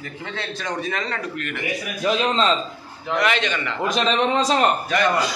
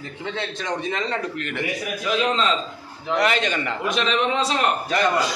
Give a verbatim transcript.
देखिए ऑरिजिनल ना डुप्लीकेट जय जगन्नाथ जय जगन्नाथ ओडिशा ड्राइवर जय